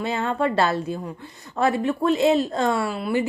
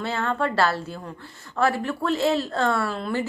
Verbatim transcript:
मैं यहाँ पर डाल दी हूँ और बिल्कुल ये